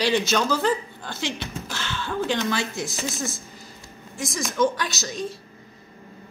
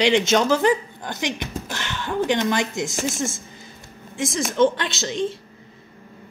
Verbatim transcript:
better job of it. I think, how are we going to make this? This is, this is, oh, actually,